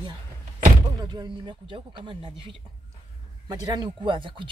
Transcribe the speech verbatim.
Ya. Unajua nimekuja huku kama ninajificha. Majirani huku waanza kuja.